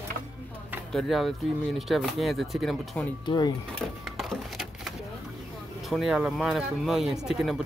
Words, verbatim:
thirty dollar three million extravaganza, ticket number twenty-three. twenty dollar minor for millions, ticket number